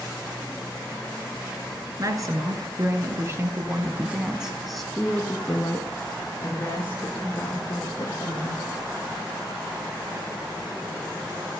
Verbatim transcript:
Maxima, hearing that Grishenka wanted to dance, squealed with delight and ran skipping down to report to Lena.